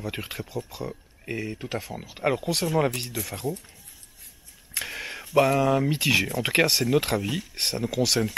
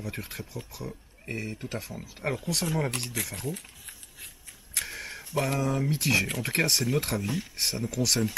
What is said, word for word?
Voiture très propre et tout à fait en ordre. Alors concernant la visite de Faro, ben mitigé. En tout cas, c'est notre avis. Ça ne concerne